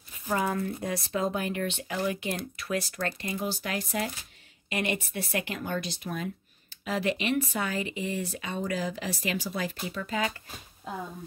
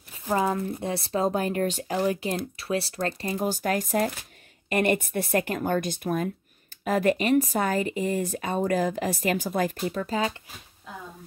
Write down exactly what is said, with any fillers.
from the Spellbinders Elegant Twist Rectangles die set, and it's the second largest one. Uh, the inside is out of a Stamps of Life paper pack. Um,